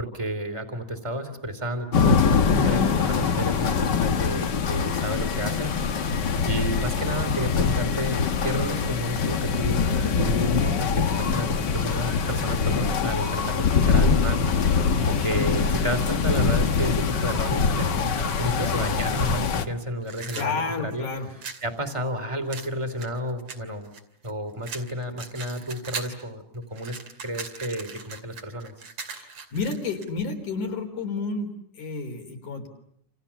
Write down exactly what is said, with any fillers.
porque a como te estabas expresando, que sabe lo que hacen. Y más que nada quería preguntarte qué roles comunes las personas toman la libertad de escuchar a animal. Como que te das cuenta, la verdad es que ese tipo de roles muchos dañan a más confianza en lugar de generar lo Claro, contrario. claro. ¿Te ha pasado algo así relacionado? Bueno, o más bien que nada, más que nada, ¿tú qué errores co- no comunes crees que, que cometen las personas? Mira que, mira que un error común, eh, y como